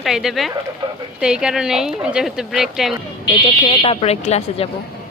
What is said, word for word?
টাই দেবে, তো এই কারণেই যেহেতু ব্রেক টাইম, এটা খেয়ে তারপরে ক্লাসে যাব।